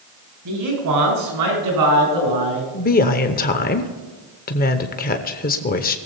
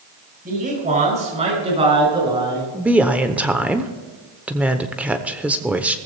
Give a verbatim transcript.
The Equans might divide the line. "Be I in time?" demanded Ketch, his voice